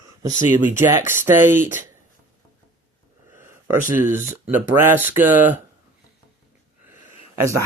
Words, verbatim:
Let's see, it'll be Jack State versus Nebraska as the